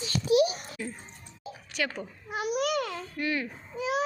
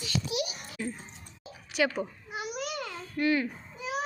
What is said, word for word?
చెప్పు.